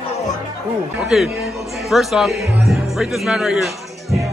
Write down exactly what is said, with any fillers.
Ooh, okay, first off, rate this man right here.